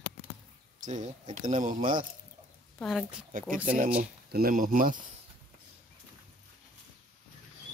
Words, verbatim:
Sí, ahí tenemos más. Para que Aquí coseche. tenemos, tenemos más.